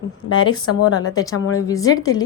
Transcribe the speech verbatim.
direct समोर आला, त्याच्यामुळे व्हिजिट दिली